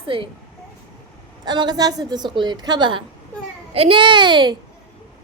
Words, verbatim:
আছে আমার কাছে আছে তো চকলেট খাবা এনে